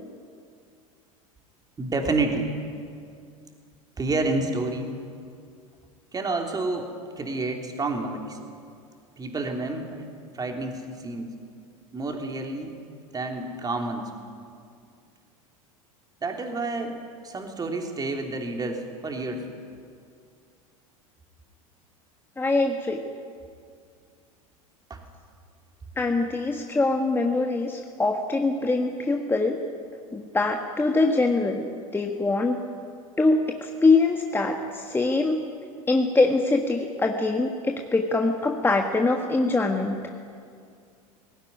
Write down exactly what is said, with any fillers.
Definitely, fear in story can also create strong memories. People remember frightening scenes more clearly than calm ones. That is why some stories stay with the readers for years. I agree. And these strong memories often bring people back to the general. They want to experience that same intensity again. It becomes a pattern of enjoyment.